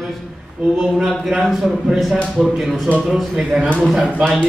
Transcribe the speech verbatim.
Hubo una gran sorpresa porque nosotros le ganamos al Valle